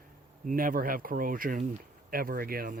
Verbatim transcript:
never have corrosion ever again on this.